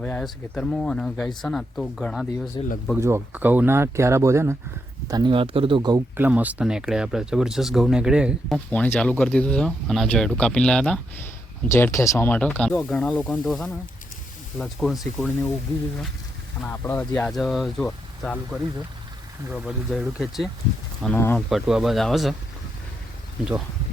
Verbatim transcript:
હવે આવ્યો છે ખેતરમાં અને ગાઈસ છે ને તો ઘણા દિવસે લગભગ જો ઘઉંના ક્યારા બોધ્યા ને તાની વાત કરું તો ઘઉં કેટલા મસ્ત નીકળે, આપણે જબરજસ્ત ઘઉં નીકળે. પાણી ચાલુ કરી દીધું છે અને આ જેડું કાપીને લાવ્યા હતા જેડ ખેંચવા માટે. કારણ તો ઘણા લોકોને તો છે ને લચકોન શીકોડીને એવું ઉગી ગયું છે અને આપણે હજી આજે જો ચાલુ કરી છે જો બધું જેડું ખેંચીએ અને પટુઆ બાદ આવે છે જો